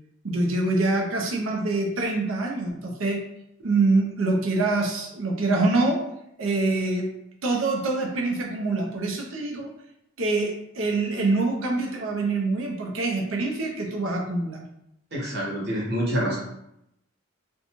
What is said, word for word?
Yo llevo ya casi más de treinta años, entonces, mm, lo quieras, lo quieras o no, eh, todo, toda experiencia acumula. Por eso te digo que el, el nuevo cambio te va a venir muy bien, porque es experiencia que tú vas a acumular. Exacto, tienes mucha razón.